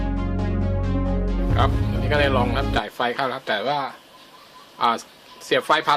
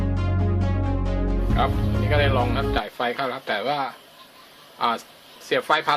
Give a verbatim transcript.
ครับวันนี้ก็เลยลองครับจ่ายไฟเข้าครับแต่ว่าอ่าเสียบไฟผ่าน